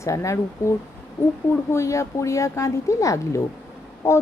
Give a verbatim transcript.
বিছানার উপর উপুর হইয়া পড়িয়া কাঁদিতে লাগিল।